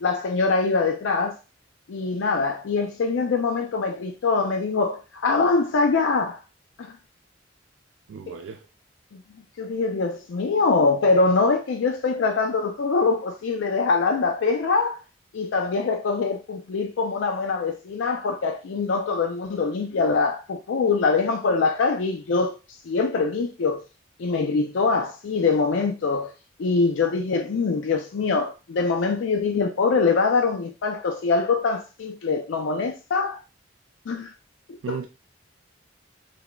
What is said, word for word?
la señora iba detrás y nada. Y el señor de momento me gritó, me dijo, ¡avanza ya! Vaya. Yo dije, Dios mío, pero no ve que yo estoy tratando todo lo posible de jalar la perra y también recoger, cumplir como una buena vecina, porque aquí no todo el mundo limpia la pupú, la dejan por la calle y yo siempre limpio. Y me gritó así de momento. Y yo dije, mmm, Dios mío, de momento yo dije, el pobre le va a dar un infarto. Si algo tan simple lo molesta. Mm.